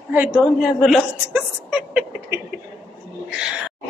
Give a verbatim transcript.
I don't have a lot to say.